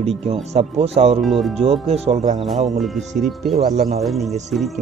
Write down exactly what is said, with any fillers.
பிடிக்கும். சப்போஸ் அவர்கள் ஒரு ஜோக்கு சொல்கிறாங்கன்னா உங்களுக்கு சிரிப்பே வரலனாலும் நீங்கள் சிரிக்கணும்.